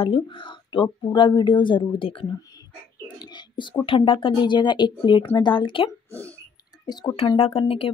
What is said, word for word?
डालूँ तो आप पूरा वीडियो ज़रूर देखना। इसको ठंडा कर लीजिएगा एक प्लेट में डाल के। इसको ठंडा करने के